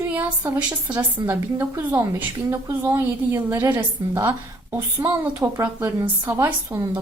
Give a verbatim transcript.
Dünya Savaşı sırasında bin dokuz yüz on beş bin dokuz yüz on yedi yılları arasında Osmanlı topraklarının savaş sonunda